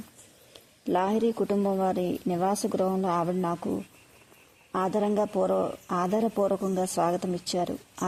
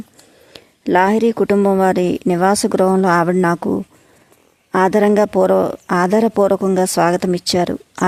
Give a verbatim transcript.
లాహిరి కుటుంబం వారి నివాస గృహంలో ఆవిడ నాకు ఆదరంగా పూర్వ ఆధారపూర్వకంగా స్వాగతం ఇచ్చారు.